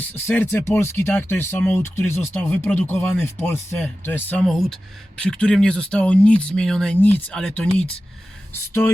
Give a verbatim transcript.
Serce Polski, tak, to jest samochód, który został wyprodukowany w Polsce. To jest samochód, przy którym nie zostało nic zmienione, nic, ale to nic. Stoi